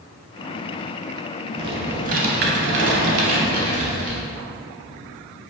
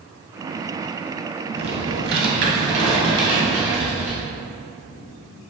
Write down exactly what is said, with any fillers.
(no speech)